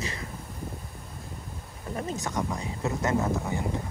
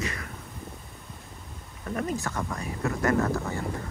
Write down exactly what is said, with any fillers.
Ano na yung sa kamay? Pero ten ata ngayon.